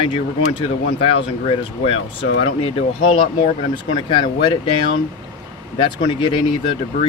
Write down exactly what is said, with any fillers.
Mind you, we're going to the one thousand grit as well, so I don't need to do a whole lot more, but I'm just going to kind of wet it down. That's going to get any of the debris